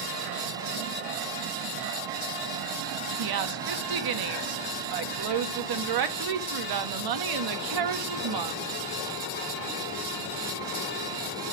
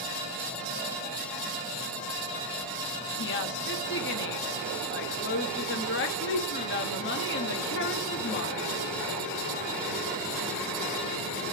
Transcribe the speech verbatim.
He asked fifty guineas. I closed with him directly, threw down the money, and the carriage was mine.